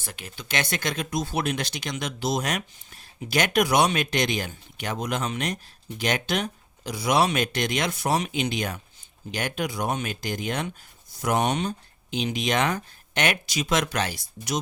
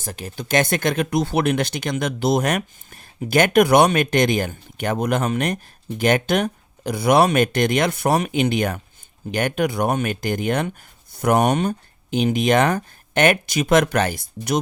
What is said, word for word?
सके। तो कैसे करके टू फूड इंडस्ट्री के अंदर दो हैं, गेट रॉ मटेरियल, क्या बोला हमने, gate raw material from India, gate raw material from India at cheaper price, जो